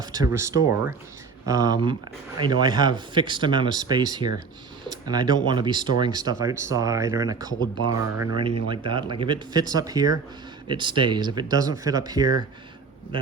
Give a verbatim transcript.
to restore. Um, I know I have fixed amount of space here, and I don't want to be storing stuff outside or in a cold barn or anything like that. Like if it fits up here, it stays. If it doesn't fit up here,